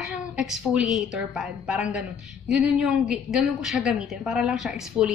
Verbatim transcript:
Siyang exfoliator pad, parang ganun. Ganun yung, ganun ko siya gamitin, para lang siyang exfoliator.